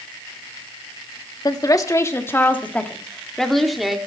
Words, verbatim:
Since the restoration of Charles the Second, revolutionary